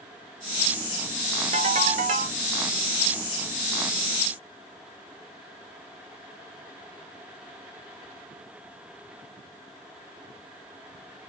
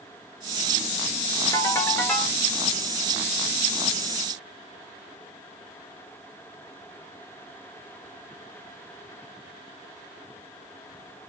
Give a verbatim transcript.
(no speech)